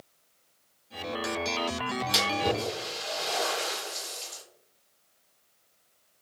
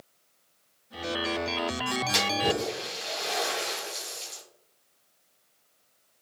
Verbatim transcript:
(no speech)